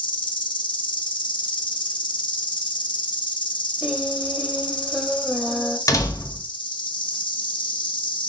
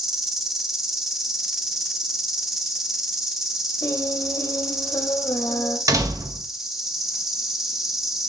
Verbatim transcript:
Be her up.